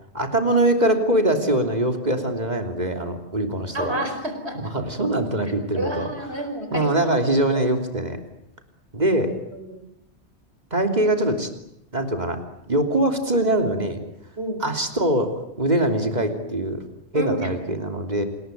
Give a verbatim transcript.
頭の上から声出すような洋服屋さんじゃないので、あの売り子の人は。わかるでしょ、なんとなく言ってること。うん、だから非常にね、良くてね。で、体型がちょっとち、なんていうかな、横は普通にあるのに、足と腕が短いっていう変な体型なので、